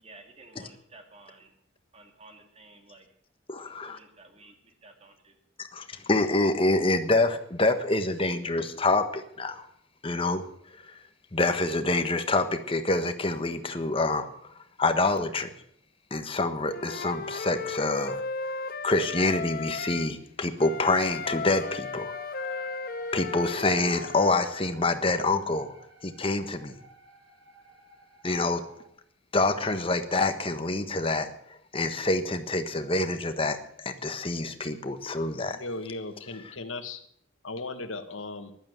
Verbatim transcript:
yeah, he didn't want to step on on, on the same like students that we, we stepped onto. And, and, and death death is a dangerous topic now. You know, death is a dangerous topic because it can lead to uh, idolatry. In some in some sects of Christianity, we see people praying to dead people. People saying, "Oh, I seen my dead uncle. He came to me." You know, doctrines like that can lead to that, and Satan takes advantage of that and deceives people through that. Yo, yo, can can us? I wanted to um